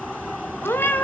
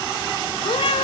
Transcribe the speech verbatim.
(no speech)